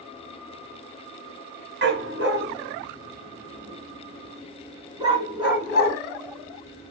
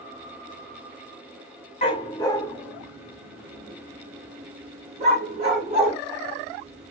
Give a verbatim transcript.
(no speech)